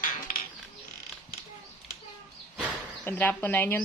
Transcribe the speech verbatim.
Pandrapo na inyong